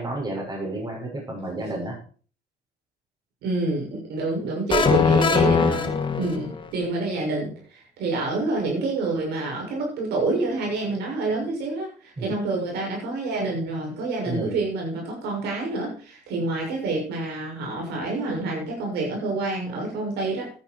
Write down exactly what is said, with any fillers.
Nói vậy là tại vì liên quan đến cái phần mà gia đình á. Ừm, đúng, đúng, chị chị nghĩ cái, a, ừm, liên quan đến gia đình. Thì ở, ơ, những cái người mà ở cái mức tương tuổi như hai chị em mình nói hơi lớn tí xíu đó, thì Ừm. thông thường người ta đã có cái gia đình rồi, có gia đình của Ừm. riêng mình và có con cái nữa. Thì ngoài cái việc mà họ phải hoàn thành cái công việc ở cơ quan, ở công ty đó